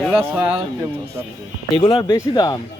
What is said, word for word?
এগুলার বেশি দাম।